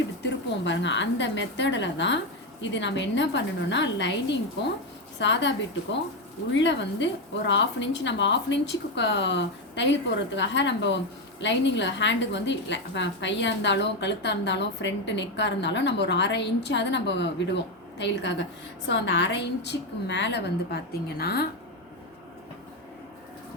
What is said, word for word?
இப்படி திருப்புவோம் பாருங்கள், அந்த மெத்தடில் தான் இது நம்ம என்ன பண்ணணும்னா லைனிங்க்கும் சாதா பிட்டுக்கும் உள்ளே வந்து ஒரு ஆஃப் இன்ச் நம்ம ஆஃப் இன்ச்சுக்கு தையல் போடுறதுக்காக நம்ம லைனிங்கில் ஹேண்டுக்கு வந்து கையாக இருந்தாலும் கழுத்தாக இருந்தாலும் ஃப்ரண்ட்டு நெக்காக இருந்தாலும் நம்ம ஒரு அரை இன்ச்சாவது நம்ம விடுவோம் தையலுக்காக. ஸோ அந்த அரை இன்ச்சுக்கு மேலே வந்து பார்த்திங்கன்னா